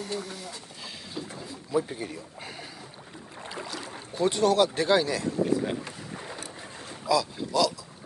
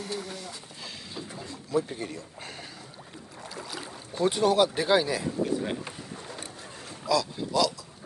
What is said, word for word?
もう一匹いるよ。こいつの方がでかいね。ですね。あ、あ、